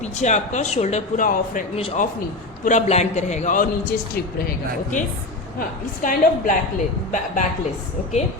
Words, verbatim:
पीछे आपका शोल्डर पूरा ऑफ रहे, ऑफ नहीं पूरा ब्लैंक रहेगा और नीचे स्ट्रिप रहेगा। ओके हाँ, इस kind of black backless. Okay